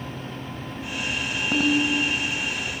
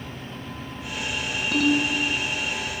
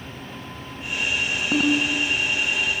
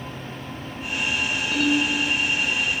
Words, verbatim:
(no speech)